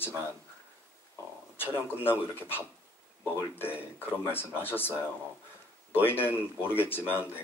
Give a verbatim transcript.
있지만 어, 촬영 끝나고 이렇게 밥 먹을 때 그런 말씀을 하셨어요. 너희는 모르겠지만